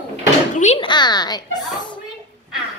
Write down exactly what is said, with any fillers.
Green eyes. No green eyes.